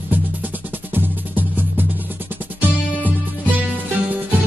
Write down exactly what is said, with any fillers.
(no speech)